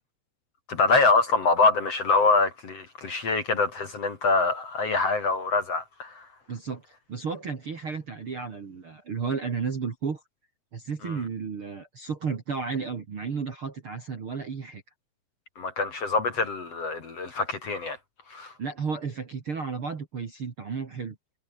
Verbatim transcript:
تبقى لايقة اصلا مع بعض، مش اللي هو كلي- كليشيه كده تحس ان انت اي حاجة ورزع. بالظبط. بس هو كان في حاجة تعليق على ال- اللي هو الأناناس بالخوخ. حسيت إن مم. ال- السكر بتاعه عالي قوي مع إنه ده حاطط عسل ولا أي حاجة. ما كانش ظابط ال- ال- الفاكهتين يعني. لا، هو الفاكهتين على بعض كويسين طعمهم حلو.